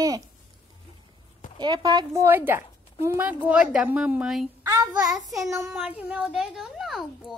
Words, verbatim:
É pra gorda. Uma gorda, mamãe. Ah, você não morde meu dedo, não, gorda.